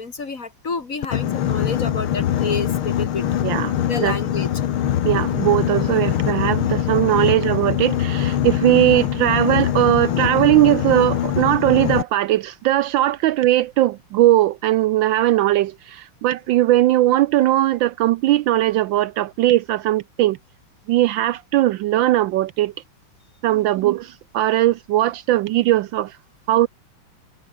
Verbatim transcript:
And so we had to be having some knowledge about that place little bit, Yeah, the that language. yeah, both also have to have the, some knowledge about it. If we travel, uh, traveling is uh, not only the part; it's the shortcut way to go and have a knowledge. But you, when you want to know the complete knowledge about a place or something, we have to learn about it from the books or else watch the videos of how